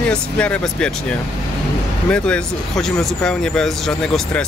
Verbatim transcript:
Jest w miarę bezpiecznie. My tutaj chodzimy zupełnie bez żadnego stresu.